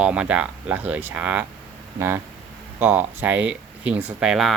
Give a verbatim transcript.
มันจะระเหยช้านะก็ใช้ King Stella